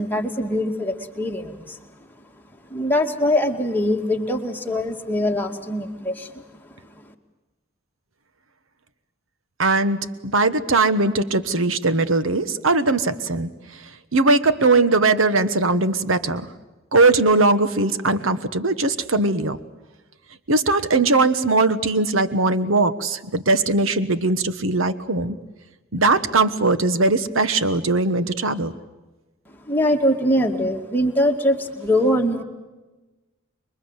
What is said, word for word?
That is a beautiful experience. That's why I believe winter festivals leave a lasting impression. And by the time winter trips reach their middle days, a rhythm sets in. You wake up knowing the weather and surroundings better. Cold no longer feels uncomfortable, just familiar. You start enjoying small routines like morning walks. The destination begins to feel like home. That comfort is very special during winter travel. Yeah, I totally agree. Winter trips grow on